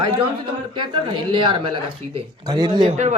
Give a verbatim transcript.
भाई जॉन से तुम ट्रैक्टर खरीद ले यार, मैं लगा सीधे खरीद ले।